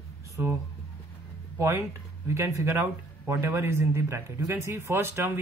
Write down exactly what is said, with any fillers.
So point we can figure out whatever is in the bracket. You can see first term